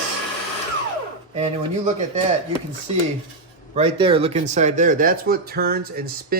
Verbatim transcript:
And when you look at that, you can see right there, look inside there. That's what turns and spins.